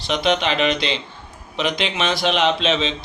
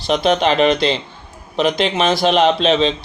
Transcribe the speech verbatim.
सतत आढळते. प्रत्येक माणसाला आपल्या व्यक्ती